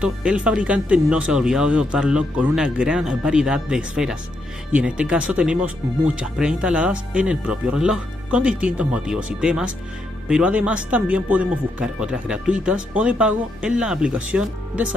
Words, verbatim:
el fabricante no se ha olvidado de dotarlo con una gran variedad de esferas, y en este caso tenemos muchas preinstaladas en el propio reloj, con distintos motivos y temas, pero además también podemos buscar otras gratuitas o de pago en la aplicación de